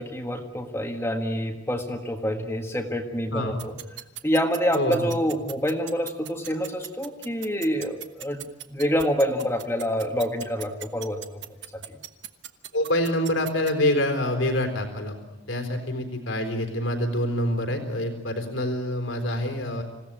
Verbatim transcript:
की work profile आणि personal profile हे सेपरेट मी हां. बनवतो. तर यामध्ये हो, आपला जो हो. मोबाईल नंबर असतो तो सेमच असतो, की अ, वेगळा मोबाईल नंबर आपल्याला लॉग इन करावा लागतो फॉर वर्क प्रोफाइलसाठी? मोबाईल नंबर आपल्याला वेगळा अ, वेगळा टाकावा लागतो. त्यासाठी मी ती काळजी घेतली. माझा दोन नंबर आहेत. एक पर्सनल माझा आहे अ